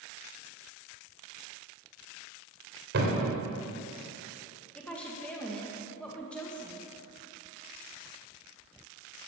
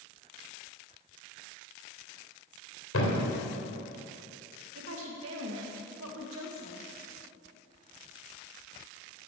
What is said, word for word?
If I should fail in it, what would Joe say?